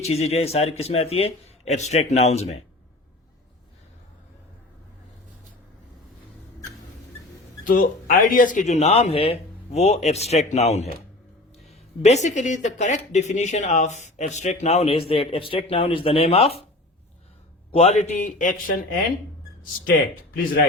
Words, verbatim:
चीजें जो है सारी किसमें आती है? एब्स्ट्रैक्ट नाउन्स में। तो आइडियाज के जो नाम है वो एब्स्ट्रैक्ट नाउन है। Basically the correct definition of abstract noun is that abstract noun is the name of quality, action and state. Please right.